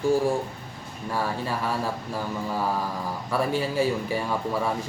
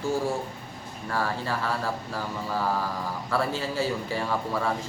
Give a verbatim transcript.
turo na hinahanap ng mga karamihan ngayon, kaya nga po marami